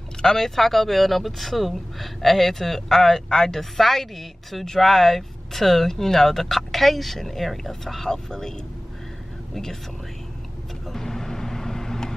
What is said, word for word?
I'm at Taco Bell number two. I had to, I, I decided to drive to, you know, the Caucasian area. So hopefully we get some legs. So.